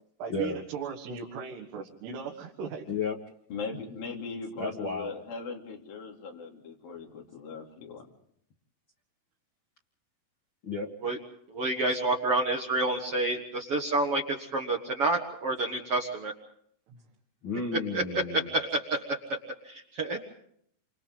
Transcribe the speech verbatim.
like yeah. being a tourist in Ukraine, for you know, like yeah, maybe maybe you go That's to wild. the heavenly Jerusalem before you go to the earthly one. Yeah. Will, will you guys walk around Israel and say, "Does this sound like it's from the Tanakh or the New Testament?" Mm.